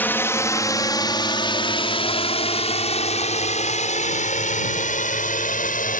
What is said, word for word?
(no speech)